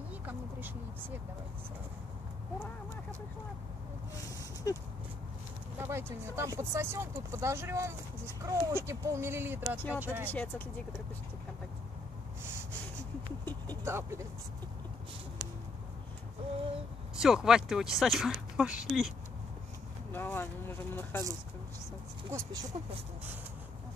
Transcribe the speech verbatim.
И ко мне пришли в свет, давайте сразу. Ура, Маша пришла. Давайте у нее там подсосем, тут подожрем. Здесь кровушки пол-миллилитра откачаем. Чем он отличается от людей, которые пишут ВКонтакте? Да, блядь. Все, хватит его чесать, пошли. Давай, мы можем на ходу, скажем, чесать. Господи, что он остался?